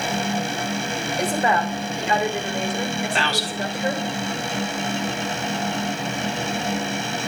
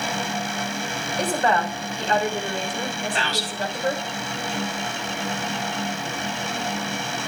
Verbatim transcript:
Isabel, he uttered in amazement as he faced up to her.